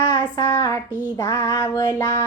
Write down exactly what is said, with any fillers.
साठी धावला